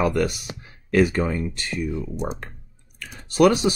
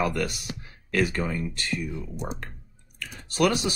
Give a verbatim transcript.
how this is going to work. So let us